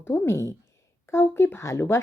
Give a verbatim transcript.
তুমি কাউকে ভালোবাসো?